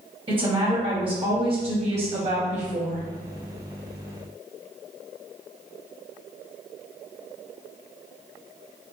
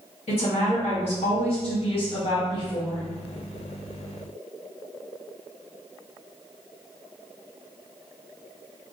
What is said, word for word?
It's a matter I was always dubious about before.